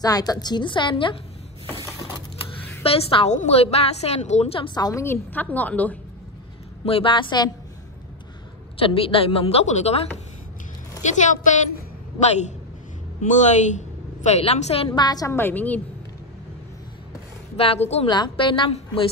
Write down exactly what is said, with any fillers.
Dài tận chín xen nhé. P sáu mười ba xen bốn trăm sáu mươi nghìn. Thắt ngọn rồi, mười ba xen. Chuẩn bị đẩy mầm gốc rồi các bác. Tiếp theo pen bảy mười phẩy năm xen ba trăm bảy mươi nghìn. Và cuối cùng là P năm mười